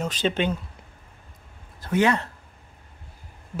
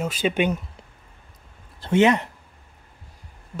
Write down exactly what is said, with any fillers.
no shipping. So yeah,